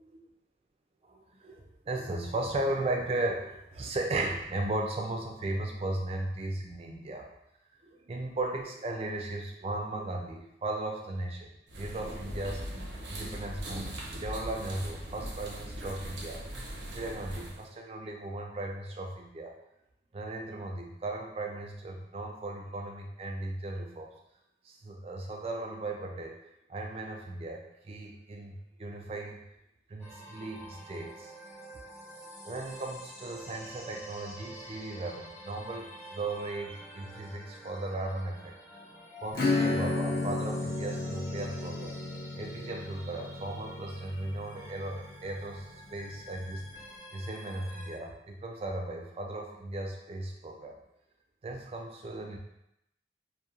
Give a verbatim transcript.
Yes, yes. First, I would like to say about some of the famous personalities in India. In politics and leadership, Mahatma Gandhi, father of the nation, hero of India's independence movement, Jawaharlal Nehru, first Prime Minister of India, Indira Gandhi, first and only woman Prime Minister of India, Narendra Modi, current Prime Minister known for economic and digital reforms, S- uh, Sardar Vallabhbhai Patel, Iron Man of India, key in unifying princely states. When it comes to the science and technology, C V Raman, Nobel laureate in physics for the Raman effect. Homi Baba, father of India's nuclear program. A P J Abdul Kalam, former president, renowned aero- aerospace scientist, missile man of India. Vikram Sarabhai, father of India's space program. Then comes to the